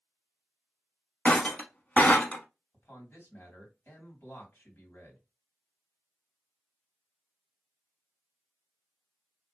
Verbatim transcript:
Upon this matter, M block should be read.